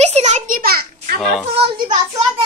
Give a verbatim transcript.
Bis die Leute, die bei Amazon, die bei